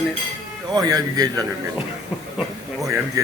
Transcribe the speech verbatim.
Oh ya bir gece